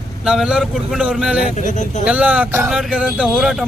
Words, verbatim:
ನಾವೆಲ್ಲರೂ ಕೂಡ್ಕೊಂಡು ಅವ್ರ ಮೇಲೆ ಎಲ್ಲ ಕರ್ನಾಟಕದಂತ ಹೋರಾಟ